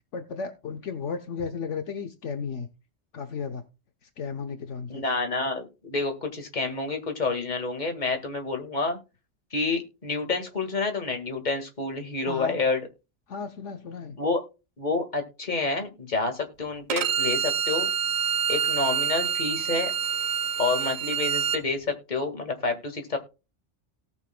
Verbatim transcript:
But पता है उनके वर्ड्स मुझे ऐसे लग रहे थे कि स्कैम ही है, काफी ज्यादा स्कैम होने के ना चांसेस। ना, देखो कुछ स्कैम होंगे कुछ ओरिजिनल होंगे। मैं तुम्हें बोलूंगा कि न्यूटन स्कूल सुना है तुमने? न्यूटन स्कूल, हाँ हीरो हाँ वायर्ड, हाँ, सुना है सुना है। वो वो अच्छे हैं, जा सकते हो उन पे, ले सकते हो। एक नॉमिनल फीस है और मंथली बेसिस पे दे सकते हो, मतलब फाइव टू सिक्स